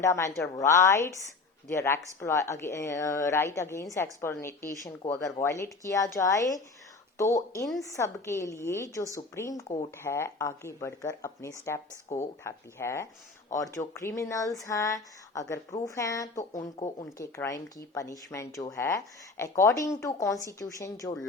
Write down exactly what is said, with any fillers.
fundamental rights there right against exploitation को अगर violet किया जाए तो इन सब के लिए जो सुप्रीम कोर्ट है आगे बढ़कर अपने स्टेप्स को उठाती है और जो क्रिमिनल्स हैं अगर प्रूफ हैं तो उनको उनके क्राइम की पनिशमेंट जो है अकॉर्डिंग टू कॉन्स्टिट्यूशन जो